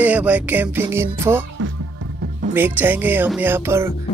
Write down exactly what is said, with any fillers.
है भाई camping info. Bag जाएंगे हम यहाँ पर